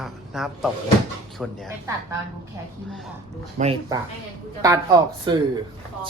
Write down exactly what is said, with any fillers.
หน้าตกเลยคนเนี้ยไปตัดตอนกูแคร์ขี้มูกออกด้วยไม่ตัดตัดออกสื่อ